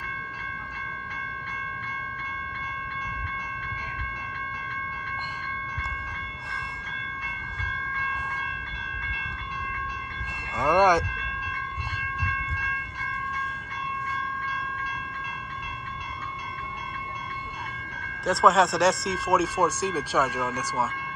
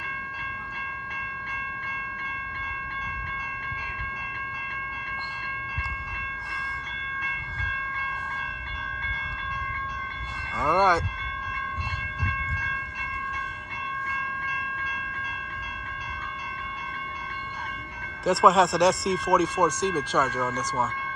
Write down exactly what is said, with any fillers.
All right. That's what has an S C forty-four Siemens charger on this one.